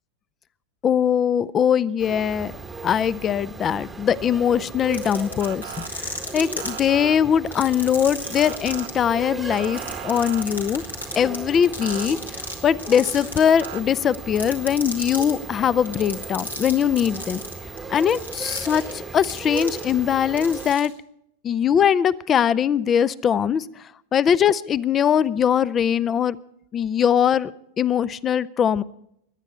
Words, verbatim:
Oh, oh yeah, I get that. The emotional dumpers. Like they would unload their entire life on you every week, but disappear disappear when you have a breakdown, when you need them. And it's such a strange imbalance that you end up carrying their storms while they just ignore your rain or your emotional trauma.